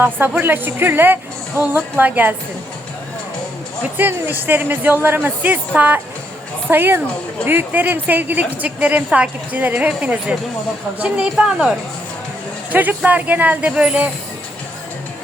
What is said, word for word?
Sabırla, şükürle, bollukla gelsin. Bütün işlerimiz, yollarımız siz ta sayın büyüklerim, sevgili küçüklerim, takipçilerim hepinizin. Şimdi İfanur, çocuklar genelde böyle